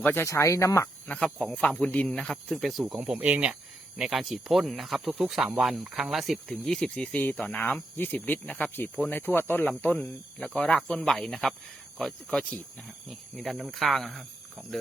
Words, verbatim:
ก็จะใช้น้ำหมักนะครับของฟาร์มคุณดินนะครับซึ่งเป็นสูตรของผมเองเนี่ยในการฉีดพ่นนะครับทุกๆสามวันครั้งละสิบถึงยี่สิบซีซีต่อน้ำยี่สิบลิตรนะครับฉีดพ่นให้ทั่วต้นลำต้นแล้วก็รากต้นใบนะครับก็ก็ฉีดนะครับนี่นี่ด้านด้านข้างนะครับของเดิม